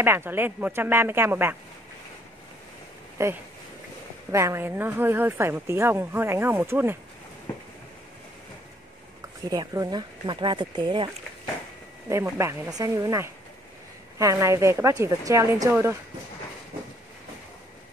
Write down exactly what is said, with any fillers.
Bảng trở lên một trăm ba mươi k một bảng. Đây, vàng này nó hơi hơi phẩy một tí hồng, hơi ánh hồng một chút này. Cực kỳ đẹp luôn nhá, mặt hoa thực tế đây ạ. Đây một bảng này nó sẽ như thế này. Hàng này về các bác chỉ việc treo lên chơi thôi.